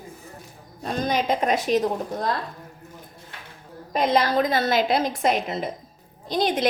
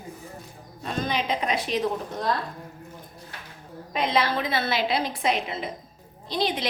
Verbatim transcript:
നന്നായിട്ട് ക്രഷ് ചെയ്ത് കൊടുക്കുക. അപ്പോൾ എല്ലാം കൂടി നന്നായിട്ട് മിക്സ് ആയിട്ടുണ്ട്. ഇനി ഇതിലേക്ക്